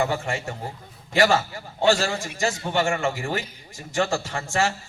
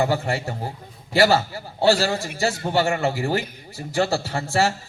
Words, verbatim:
Baba Clay Tongo. Yaba, all the roads just Bubagran Logi, just Jota Tansa,